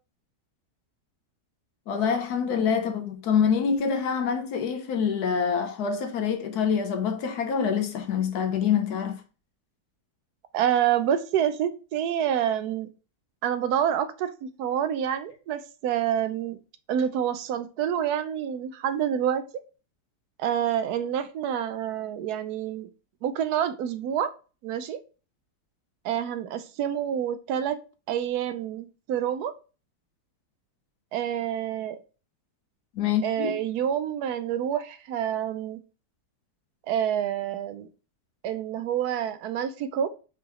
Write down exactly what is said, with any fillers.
والله الحمد لله. طب طمنيني كده، ها عملت ايه في الحوار سفرية ايطاليا؟ ظبطتي حاجة ولا لسه؟ احنا مستعجلين انت عارفة. أه بصي يا ستي، آم، انا بدور اكتر في الحوار يعني. بس آم، اللي توصلت له يعني لحد دلوقتي أه ان احنا آه، يعني ممكن نقعد اسبوع ماشي. أه هنقسمه ثلاث ايام في روما. أه ماشي. أه يوم نروح آم، آم، اللي هو امالفيكو.